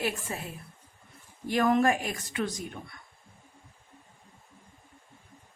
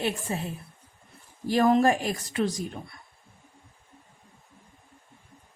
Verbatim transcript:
X है, ये होगा एक्स टू ज़ीरो।